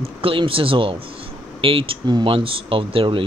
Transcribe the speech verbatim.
glimpses of eight months of their relationship.